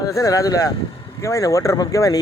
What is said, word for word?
છે ને રાજુલા કહેવાય ને વોટર પંપ કહેવાય ને